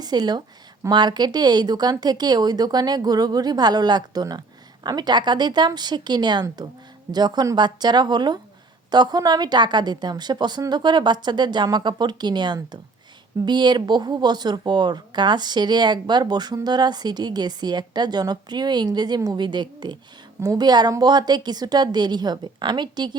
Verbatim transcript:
ছিল মার্কেটে এই দোকান থেকে ওই দোকানে ঘুরোঘুরি ভালো লাগতো না। আমি টাকা দিতাম, সে কিনে আনতো। যখন বাচ্চারা হলো তখন আমি টাকা দিতাম, সে পছন্দ করে বাচ্চাদের জামা কাপড় কিনে আনতো। বিয়ের বহু বছর পর কাজ সেরে একবার বসুন্ধরা সিটি গেছি একটা জনপ্রিয় ইংরেজি মুভি দেখতে। মুভি আরম্ভ হতে কিছুটা দেরি হবে। আমি টিকিট